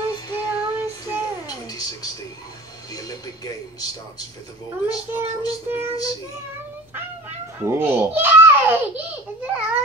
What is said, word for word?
twenty sixteen, the Olympic Games starts fifth of August across the B B C. Cool. Yay!